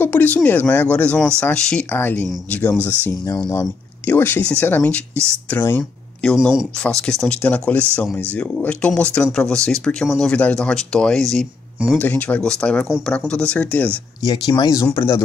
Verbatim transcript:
Ficou por isso mesmo, aí agora eles vão lançar She-Alien, digamos assim, né, o nome. Eu achei sinceramente estranho, eu não faço questão de ter na coleção, mas eu estou mostrando pra vocês porque é uma novidade da Hot Toys e muita gente vai gostar e vai comprar com toda certeza. E aqui mais um Predador